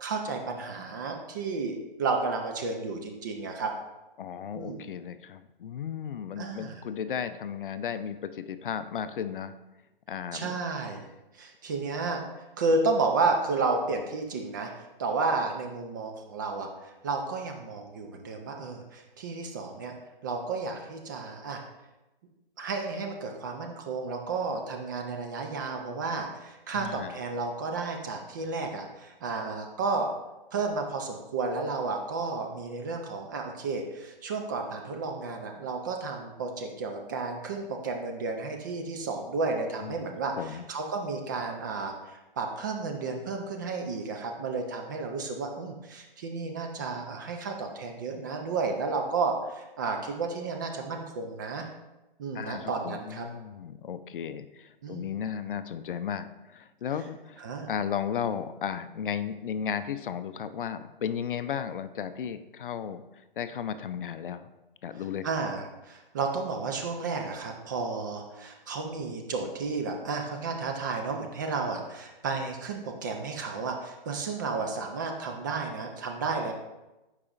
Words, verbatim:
เข้าใจปัญหาที่เรากำลังเผชิญอยู่จริง ๆ อะครับ อ๋อ อืม โอเคเลยครับ อืม มัน อมัน คุา ณจะได้ทำงานได้มีประสิทธิภาพมากขึ้นเนาะ อ่า ใช่ ทีเนี้ย คือต้องบอกว่า คือเราเปลี่ยนที่จริงนะ แต่ว่าในมุมมองของเราอะ เราก็ยังมองอยู่เหมือนเดิมว่า เออ ที่ที่ สอง เนี่ย เราก็อยากที่จะ อะ ให้ ให้มันเกิดความมั่นคง แล้วก็ทำงานในระยะยาว เพราะว่าค่าตอบแทอา นเราก็ได้จากที่แรกอะ อ่า ก็เพิ่มมาพอสมควร แล้วเราอะก็มีในเรื่องของ อะ โอเค ช่วงก่อนผ่านทดลองงานอะ เราก็ทำพรอเจกต์เกี่ยวกับการขึ้นโปรแกรมเงินเดือนให้ที่ที่ สอง ด้วย เลยทำให้เหมือนว่า ผม เขาก็มีการ อ่า ปรับเพิ่มเงินเดือนเพิ่มขึ้นให้อีกอะครับ มันเลยทำให้เรารู้สึกว่า อืม ที่นี่น่าจะ อ่า ให้ค่าตอบแทนเยอะนะด้วย แล้วเราก็ อ่า คิดว่าที่เนี่ยน่าจะมั่นคงนะ อืม อา ณ ครตับอนนผม ั้นอืครับ ม โอเค อตรืงนี้น่า ม น่าสนใจมาก แล้ว ฮอ่า ะ ลองเล่า อ่า ใน ในงานที่ สอง ดูครับว่า เป็นยังไงบ้างหลังจากที่เข้า ได้เข้ามาทำงานแล้ว? อยากรู้เลยอคา รับ เราต้องบอกว่าช่วงแรกอะครับ พอเขามีโจทย์ที่แบบ อา ค่อนข้างท้าทายเนาะ เหมือนให้เราอะไปขึ้นโปรแกรมให้เขาอะ เออ ซึ่งเราอะสามารถทำได้นะ ทำได้เลย